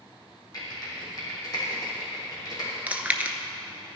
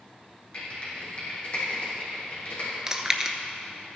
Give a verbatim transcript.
(no speech)